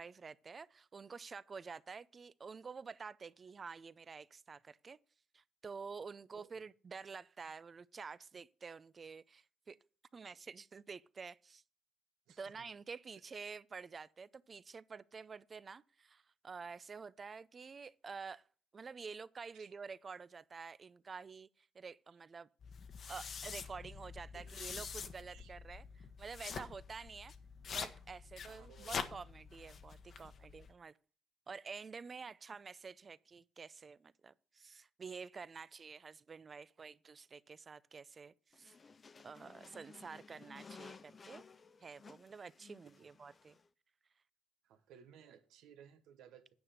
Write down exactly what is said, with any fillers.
Wife रहते हैं, उनको शक हो जाता है कि उनको वो बताते हैं कि हाँ ये मेरा एक्स था करके, तो उनको फिर डर लगता है, वो चैट्स देखते हैं उनके, फिर मैसेजेस देखते हैं, तो ना इनके पीछे पड़ जाते हैं। तो पीछे पड़ते पड़ते ना अ, ऐसे होता है कि अ, मतलब ये लोग का ही वीडियो रिकॉर्ड हो जाता है, इनका ही रे, मतलब रिकॉर्डिंग हो जाता है कि ये लोग कुछ गलत कर रहे हैं। मतलब वैसा होता नहीं है, बट ऐसे तो बहुत कॉमेडी है, बहुत ही कॉमेडी है। और एंड में अच्छा मैसेज है कि कैसे मतलब बिहेव करना चाहिए हस्बैंड वाइफ को एक दूसरे के साथ, कैसे अ, संसार करना चाहिए करके है वो। मतलब अच्छी मूवी है बहुत ही। हाँ, फिल्में अच्छी रहें तो ज्यादा अच्छा